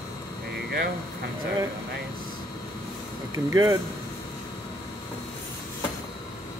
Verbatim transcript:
There you go. Comes out real nice. Looking good.